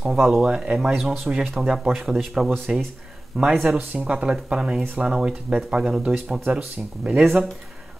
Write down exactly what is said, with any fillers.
com valor. É mais uma sugestão de aposta que eu deixo para vocês. Mais zero vírgula cinco Atlético Paranaense lá na oito bet pagando dois ponto zero cinco, beleza?